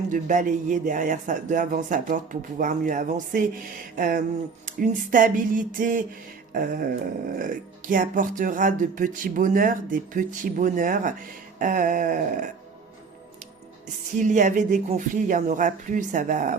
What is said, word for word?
de balayer derrière sa, devant sa porte pour pouvoir mieux avancer, euh, une stabilité euh, qui apportera de petits bonheurs, des petits bonheurs. Euh, S'il y avait des conflits, il y en aura plus. Ça va,